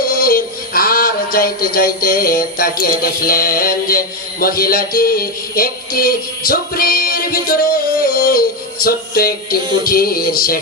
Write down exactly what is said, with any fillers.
আর যাইতে যাইতে তাকিয়ে দেখলেন যে মহিলাটি একটি ঝুপড়ির ভিতরে ছোট্ট একটি কুঠির